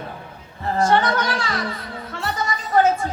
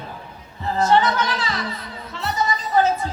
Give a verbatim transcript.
শোনো ভালো না, ক্ষমা তোমাকে করেছি।